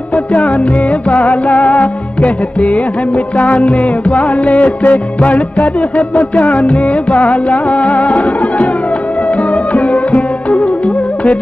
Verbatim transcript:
जाने वाला, कहते हैं मिटाने वाले से बढ़कर है बचाने वाला।